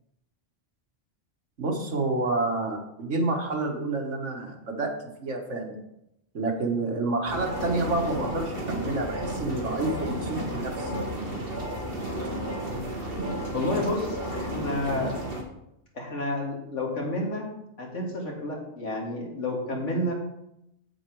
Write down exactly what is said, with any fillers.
بص، هو دي المرحلة الأولى اللي أنا بدأت فيها فعلا، لكن المرحلة التانية بقى ما بقدرش أكملها، بحس إني ضعيف ومكسوف من نفسي. والله بص، احنا احنا لو كملنا هتنسى شكلها، يعني لو كملنا